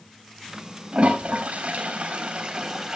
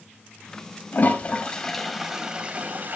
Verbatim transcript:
(no speech)